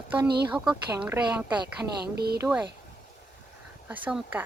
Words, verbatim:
ต้นนี้เขาก็แข็งแรงแตกแขนงดีด้วยปลาส้มกะ